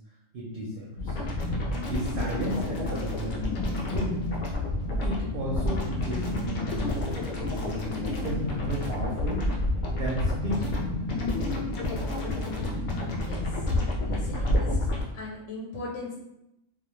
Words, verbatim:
it deserves. Is silence an opportunity? It also teaches even more powerful than speaking. Yes, listening is an important